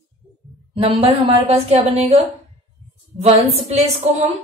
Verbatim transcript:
number हमारे पास क्या बनेगा, वंस प्लेस को हम